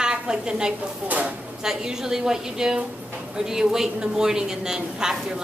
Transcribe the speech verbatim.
Pack like the night before. Is that usually what you do? Or do you wait in the morning and then pack your lunch?